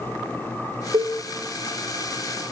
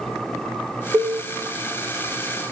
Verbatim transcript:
(no speech)